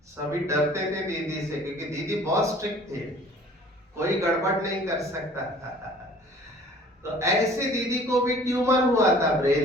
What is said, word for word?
सभी डरते थे दीदी से, क्योंकि दीदी बहुत स्ट्रिक्ट थी, कोई गड़बड़ नहीं कर सकता था। तो ऐसे दीदी को भी ट्यूमर हुआ था ब्रेन